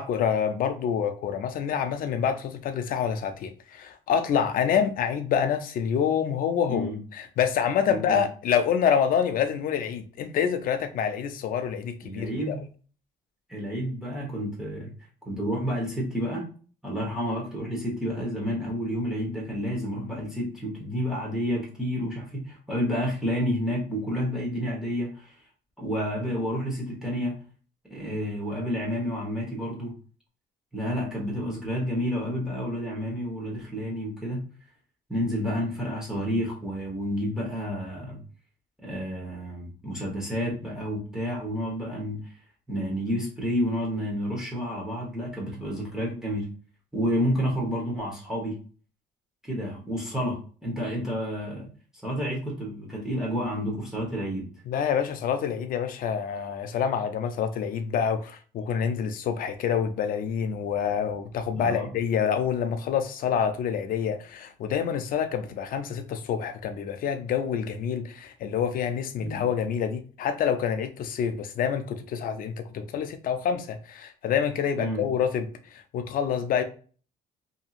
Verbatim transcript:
كورة برضو كورة مثلا، نلعب مثلا من بعد صلاة الفجر ساعة ولا ساعتين، اطلع انام اعيد بقى نفس اليوم هو هو. امم. بس عامة اوكي. بقى لو قلنا رمضان يبقى لازم نقول العيد. انت ايه ذكرياتك مع العيد الصغير والعيد الكبير كده؟ العيد العيد بقى كنت كنت بروح بقى لستي بقى، الله يرحمها بقى، كنت اروح لستي بقى زمان. اول يوم العيد ده كان لازم اروح بقى لستي وتديني بقى عاديه كتير ومش عارف ايه، واقابل بقى خلاني هناك وكل واحد بقى يديني عاديه، وأقابل- واروح لست التانية، آه، واقابل عمامي وعماتي برضو. لا لا، كانت بتبقى ذكريات جميله، واقابل بقى اولاد عمامي واولاد خلاني وكده. ننزل بقى نفرقع صواريخ و- ونجيب بقى آه، مسدسات بقى وبتاع، ونقعد بقى ن- ن- نجيب سبراي ونقعد ن- نرش بقى على بعض. لا كانت بتبقى ذكريات جميلة. وممكن اخرج برضو مع اصحابي كده. والصلاة، انت انت صلاة العيد كنت كانت ايه الاجواء عندكم في صلاة العيد؟ لا يا باشا، صلاة العيد يا باشا، يا سلام على جمال صلاة العيد بقى. و- وكنا ننزل الصبح كده والبلالين و- وتاخد بقى اه. العيدية أول لما تخلص الصلاة على طول العيدية. ودايما الصلاة كانت بتبقى خمسة ستة الصبح، كان بيبقى فيها الجو الجميل اللي هو فيها نسمة هوا جميلة دي، حتى لو كان العيد في الصيف. بس دايما كنت بتصحى، انت كنت بتصلي ستة أو خمسة، فدايما كده يبقى الجو امم. رطب. وتخلص بقى